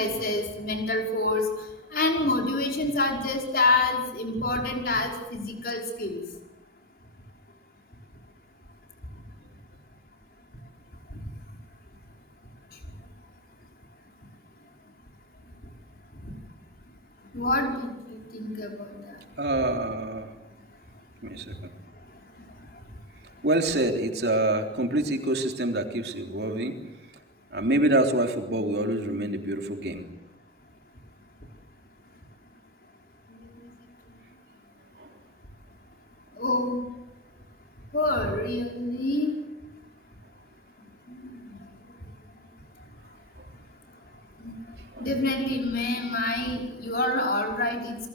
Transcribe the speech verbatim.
stresses, mental force, and motivations are just as important as physical skills. What did you think about that? Uh, Give me a second. Well said. It's a complete ecosystem that keeps evolving. And maybe that's why football will always remain a beautiful game. Oh, oh, really? Definitely, may my you are all right. It's